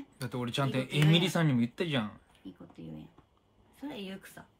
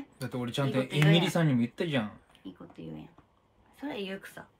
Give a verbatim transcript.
だって俺ちゃんとエミリさんにも言ったじゃん。いいこと言うやん。それ言うくさ。